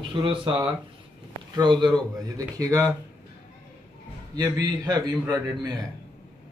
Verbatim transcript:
खूबसूरत सा ट्राउजर होगा। ये देखिएगा, ये भी हैवी एम्ब्रॉयडर्ड में है।